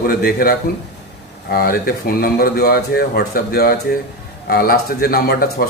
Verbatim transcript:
করে দেখে রাখুন। আর এতে ফোন নাম্বার দেওয়া আছে, হোয়াটসঅ্যাপ দেওয়া আছে। লাস্টের যে নাম্বারটা